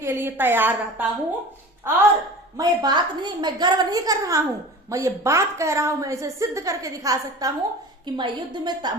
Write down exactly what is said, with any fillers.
के लिए तैयार रहता हूँ। और मैं बात नहीं, मैं गर्व नहीं कर रहा हूँ, मैं ये बात कह रहा हूँ, मैं इसे सिद्ध करके दिखा सकता हूँ कि मैं युद्ध में